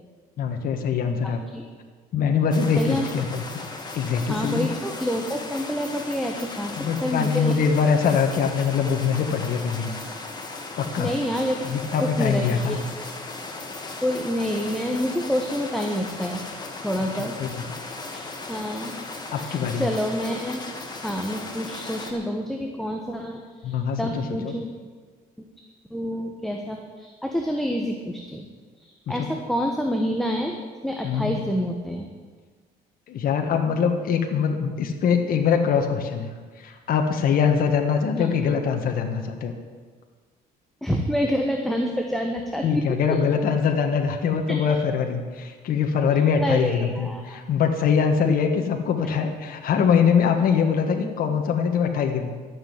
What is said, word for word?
हाँ, वैसे सही आंसर है आपकी। मैंने बस वही सही गेस किया आंसर। था। एग्ज़ैक्टली हाँ सही वही है। तो लोटस टेम्पल है बट ये ऐसे कहाँ से मतलब पता पता नहीं, मुझे मुझे। इस बार ऐसा लगा कि आपने मतलब बुक में से पढ़ लिया कहीं ना कहीं। पक्का। नहीं यार ये तो जितना आपने बुक में टाइम दिया है ना। रही। कोई नहीं, मैं मुझे सोचने में टाइम लगता है थोड़ा सा। चलो कोई नहीं। हाँ आपकी बारी है। चलो मैं, हाँ मैं पूछ सोचने दो मुझे कि कौन सा हाँ हाँ, टफ सोचो सोचो। पूछूं। पूछूं कैसा। अच्छा चलो इजी पूछती हूँ। पूछो। ऐसा कौन सा महीना है जिसमें हम्म, अट्ठाईस दिन होते हैं? यार आप मतलब एक मत- इस पे एक मेरा क्रॉस क्वेश्चन है। आप सही आंसर जानना चाहते हो कि हाँ गलत आंसर जानना चाहते हो? मैं गलत आंसर जानना ठीक चाहती है, अगर आप हूँ। गलत आंसर जानना चाहते हो तो वो है फरवरी। क्योंकि फरवरी में अट्ठाईस दिन अरे होते हैं, बट सही आंसर ये है कि सबको पता है। हर महीने में आपने ये बोला था कि कौन सा महीने जो अट्ठाईस दिन।